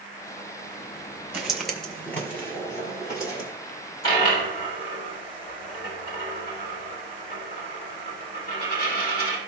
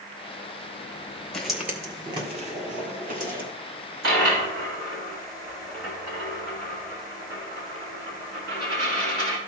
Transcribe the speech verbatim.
(no speech)